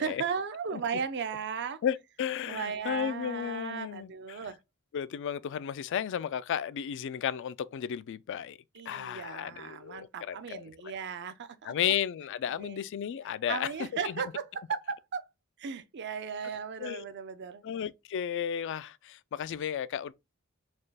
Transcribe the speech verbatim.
Lumayan ya, lumayan, Aduh. aduh. Berarti memang Tuhan masih sayang sama Kakak, diizinkan untuk menjadi lebih baik. Iya, Aduh, mantap, keren amin, keren keren. iya. Amin, ada Oke. amin di sini? Ada. Amin. Iya iya iya, bener bener bener. Oke, wah makasih banyak ya Kak, ud